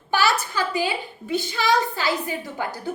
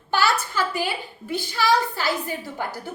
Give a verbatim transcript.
পাঁচ হাতের বিশাল সাইজের দুপাট্টা।